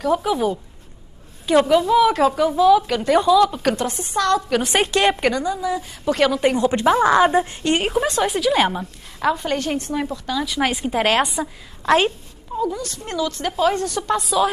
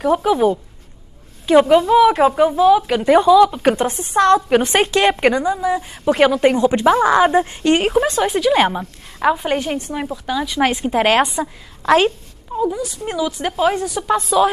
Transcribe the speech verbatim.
que hộp cơ vô que hộp cơ vô que hộp cơ vô porque eu não tenho roupa, porque eu não trouxe salto, porque eu não sei o quê, porque nanana, porque eu não tenho roupa de balada e, e começou esse dilema. Aí eu falei, gente, isso não é importante, não é isso que interessa. Aí alguns minutos depois isso passou.